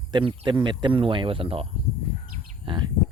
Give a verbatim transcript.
เต็มเต็มเม็ดเต็มหน่วยว่าสันทออ่า